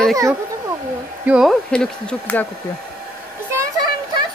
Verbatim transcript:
Gerek yok. Yok, Hello Kitty çok güzel kokuyor.